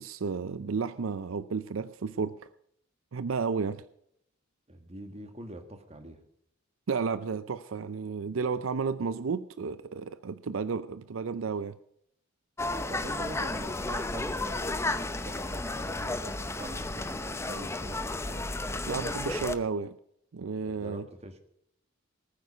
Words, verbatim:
آه، باللحمة أو بالفراخ في الفرن. بحبها أوي يعني. دي دي كله يتفق عليها. لا لا، بتبقى تحفة يعني. دي لو اتعملت مظبوط آه، آه، بتبقى جا- بتبقى جامدة أوي يعني. لا بحب الشوي أوي يعني. يعني جربت تشوي؟